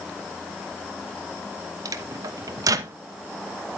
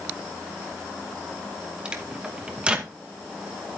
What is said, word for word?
(no speech)